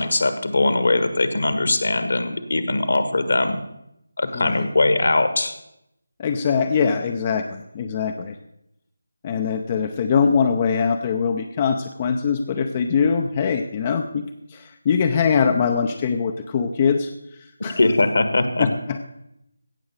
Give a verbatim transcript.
acceptable in a way that they can understand and even offer them a kind Right. of way out. Exact. Yeah. Exactly. Exactly. And that, that if they don't want to weigh out, there will be consequences. But if they do, hey, you know, you, you can hang out at my lunch table with the cool kids. Yeah.